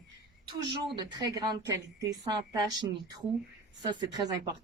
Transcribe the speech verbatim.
Toujours de très grande qualité, sans tache ni trou. Ça, c'est très important.